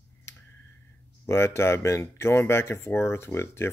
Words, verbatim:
But I've been going back and forth with different